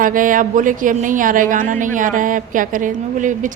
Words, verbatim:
आ गए, आप बोले कि अब नहीं आ रहा है गाना, नहीं आ रहा है, अब क्या करें। मैं बोले